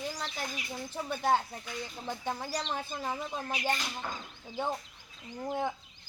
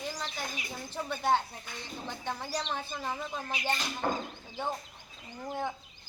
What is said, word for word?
જય માતાજી, કેમ છો બધા? આશા કરીએ કે બધા મજામાં હશો ને અમે પણ મજામાં. તો જો હું